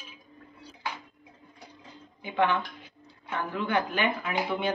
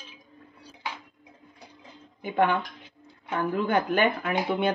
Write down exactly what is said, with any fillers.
हे पहा तांदूळ घातले आणि तुम्ही